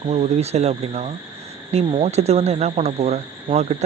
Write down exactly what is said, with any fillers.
உதவி செய்யலை அப்படின்னா நீ மோட்சத்துக்கு வந்து என்ன பண்ண போகிற? உனக்கிட்ட